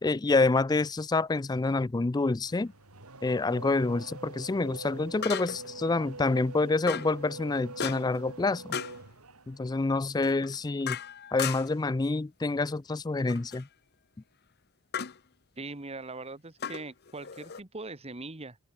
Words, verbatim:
Eh, y además de esto estaba pensando en algún dulce, eh, algo de dulce, porque sí me gusta el dulce, pero pues esto tam- también podría ser- volverse una adicción a largo plazo. Entonces no sé si además de maní tengas otra sugerencia. Y mira, la verdad es que cualquier tipo de semilla.